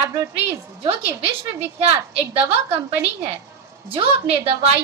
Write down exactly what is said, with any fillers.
laboratories जो कि विश्व विख्यात एक दवा कंपनी है जो अपने दवाई